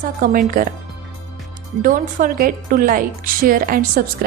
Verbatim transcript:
Comment करा. Don't forget to like, share and subscribe.